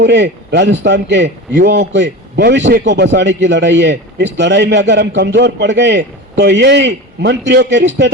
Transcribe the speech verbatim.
पूरे राजस्थान के युवाओं के भविष्य को बचाने की लड़ाई है। इस लड़ाई में अगर हम कमजोर पड़ गए तो यही मंत्रियों के रिश्तेदार